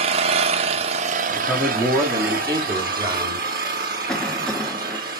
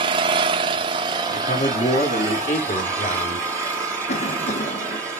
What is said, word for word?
It covered more than an acre of ground.